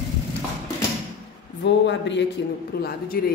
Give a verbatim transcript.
Vou abrir aqui no, pro lado direito.